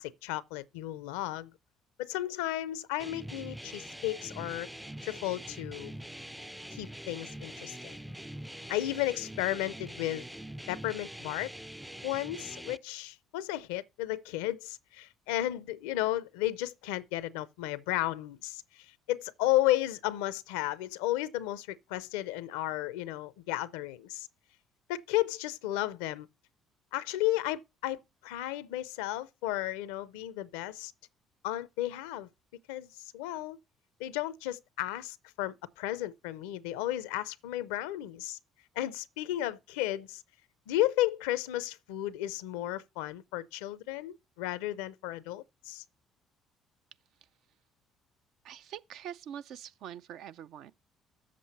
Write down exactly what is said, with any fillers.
classic chocolate Yule log, but sometimes I make mini cheesecakes or truffle to keep things interesting. I even experimented with peppermint bark once, which was a hit with the kids. And, you know, they just can't get enough of my brownies. It's always a must have. It's always the most requested in our, you know, gatherings. The kids just love them. Actually, I I pride myself for, you know, being the best aunt they have because, well, they don't just ask for a present from me. They always ask for my brownies. And speaking of kids, do you think Christmas food is more fun for children rather than for adults? I think Christmas is fun for everyone,